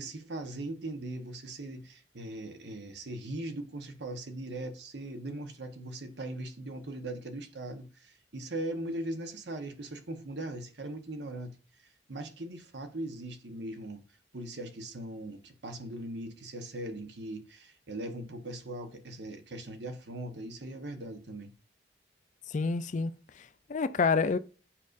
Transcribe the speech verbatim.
se fazer entender, você ser, é, é, ser rígido com suas palavras, ser direto, ser, demonstrar que você está investindo em uma autoridade que é do Estado. Isso é muitas vezes necessário. As pessoas confundem, ah, esse cara é muito ignorante. Mas que de fato existe mesmo policiais que são, que passam do limite, que se excedem, que é, levam para o pessoal essa questões de afronta. Isso aí é verdade também. Sim, sim. É, cara,